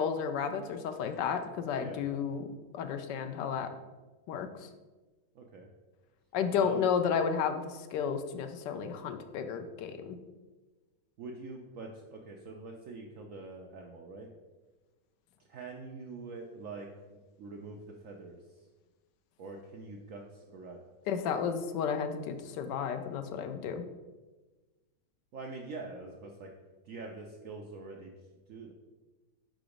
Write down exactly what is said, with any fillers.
or rabbits or stuff like that, because I do understand how that works. Okay. I don't know that I would have the skills to necessarily hunt bigger game. Would you, but, okay, so let's say you kill the animal, right? Can you, like, remove the feathers? Or can you gut a rabbit? If that was what I had to do to survive, then that's what I would do. Well, I mean, yeah, I suppose, like, do you have the skills already to do that?